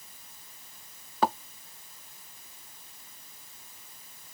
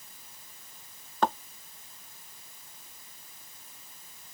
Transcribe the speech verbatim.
(no speech)